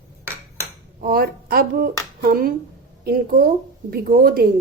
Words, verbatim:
और अब हम इनको भिगो देंगे।